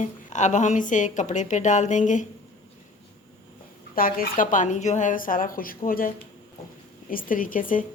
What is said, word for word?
अब हम इसे कपड़े पे डाल देंगे ताकि इसका पानी जो है वो सारा खुश्क हो जाए इस तरीके से।